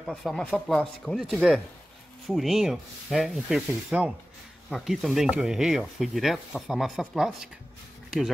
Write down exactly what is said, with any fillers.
Passar massa plástica. Onde tiver furinho, né, imperfeição, aqui também que eu errei, ó, foi direto passar massa plástica. Aqui eu já